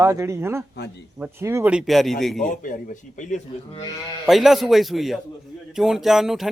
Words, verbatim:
ਆ ਜਿਹੜੀ ਹੈ ਨਾ ਹਾਂਜੀ ਮੱਛੀ ਵੀ ਬੜੀ ਪਿਆਰੀ ਦੇਗੀ ਬਹੁਤ ਪਿਆਰੀ ਮੱਛੀ ਪਹਿਲੇ ਸੂਏ ਸੂਈ ਪਹਿਲਾ ਸੂਆ ਹੀ ਸੂਈ ਆ ਚੋਣ ਚਾਨ ਨੂੰ